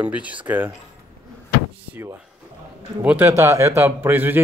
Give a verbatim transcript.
Бомбическая сила. Вот это, это произведение